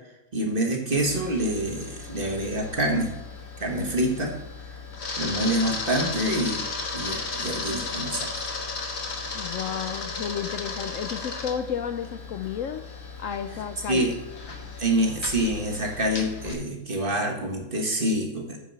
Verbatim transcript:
y en vez de queso le, le agregas carne, carne frita, le mueles bastante y, y, y ahí como sal. Wow, muy interesante. Entonces todos llevan esas comidas a esa calle. Sí, en, sí, en esa calle eh, que va al comité cívico,